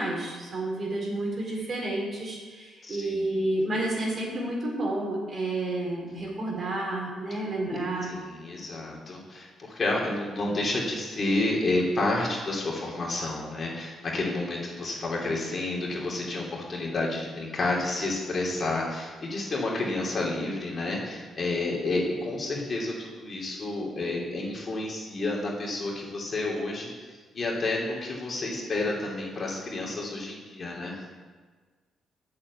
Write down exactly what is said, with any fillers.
são vidas muito diferentes, e Sim. mas assim, é sempre muito bom, eh, recordar, né, lembrar. Sim, exato. Porque a não não deixa de ser, eh, parte da sua formação, né. Naquele momento que você estava crescendo, que você tinha oportunidade de brincar, de se expressar e de ser uma criança livre, né, eh eh, com certeza tudo isso, eh, influencia na pessoa que você é hoje e até no que você espera também para as crianças hoje em dia, né.